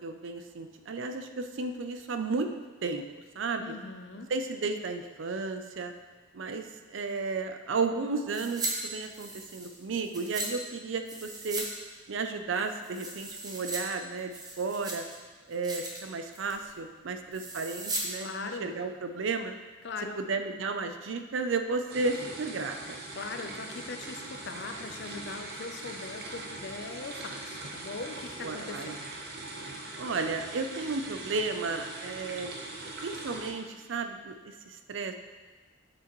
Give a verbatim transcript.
eu venho sentindo. Aliás, acho que eu sinto isso há muito tempo, sabe? Uhum. Não sei se desde a infância, mas é, há alguns anos isso vem acontecendo comigo, e aí eu queria que você me ajudasse, de repente, com um olhar, né, de fora, é, fica mais fácil, mais transparente, né, claro. Enxergar o problema. Claro. Se puder me dar umas dicas, eu vou ser super grata. Claro, eu estou aqui para te escutar, para te ajudar, o que eu souber, o que eu puder, eu faço. Bom, o que está acontecendo? Olha, eu tenho um problema, é, principalmente, sabe, esse estresse